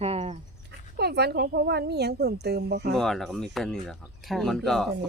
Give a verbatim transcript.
ค่ะความฝันของพ่อว่านมีหยังเพิ่มเติมบ่คะบ่แล้วก็มีแค่นี้แหละครับมันก็